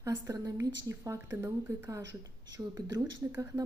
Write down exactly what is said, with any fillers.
Астрономічні факти науки кажуть, що у підручниках на